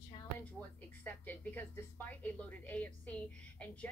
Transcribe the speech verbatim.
Challenge was accepted because despite a loaded A F C and